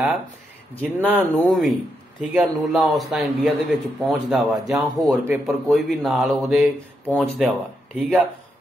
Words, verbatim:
जिन्हां नूं भी ठीक है नूला औसतां इंडिया दे विच पहुंचदा वा जां होर पेपर कोई भी नाल उहदे पहुंचदा वा ठीक है